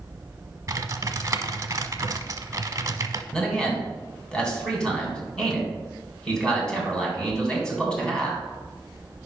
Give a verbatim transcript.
Then again, that's three times, ain't it? He's got a temper like Angels ain't supposed to have.